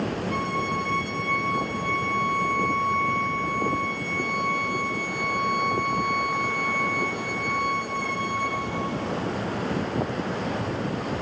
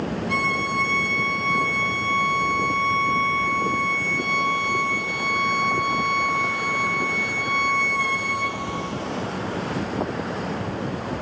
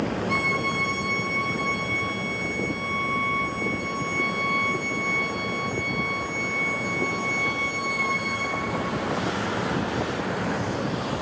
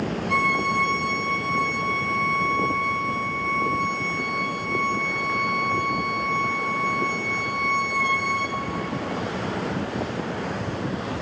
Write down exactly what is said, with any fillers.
(no speech)